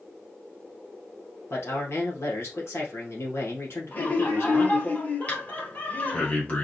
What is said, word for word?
But our man of letters quit ciphering the new way and returned to petty figures long before... Heavy breathing.